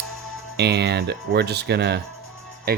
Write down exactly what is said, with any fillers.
and we're just gonna